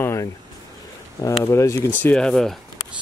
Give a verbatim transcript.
Uh, but as you can see, I have a